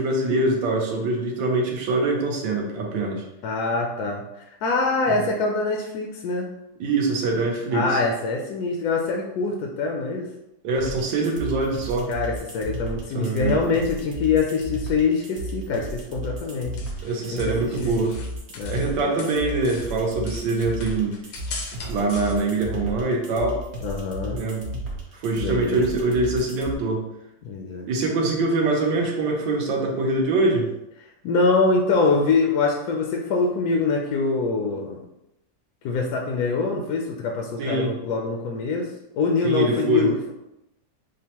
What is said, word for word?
brasileiros e tal, é sobre literalmente a história do Ayrton Senna apenas. Ah, tá. Ah, essa é aquela da Netflix, né? Isso, essa é da Ah, Netflix. essa é sinistra. É uma série curta até, não é isso? É, são seis episódios só. Cara, essa série tá muito sinistra. Uhum. Realmente, eu tinha que ir assistir isso aí e esqueci, cara. Esqueci completamente. Essa série é muito boa. É, é retrato também, né? Fala sobre esse evento em, lá na, na Emília Romagna e tal. Uhum. É, foi justamente onde, onde ele se acidentou. Exato. E você conseguiu ver mais ou menos como é que foi o estado da corrida de hoje? Não, então, eu vi, eu acho que foi você que falou comigo, né, que o, que o Verstappen ganhou, não foi isso? Ultrapassou o cara logo no começo. Ou o Nilo, não, foi o Nilo.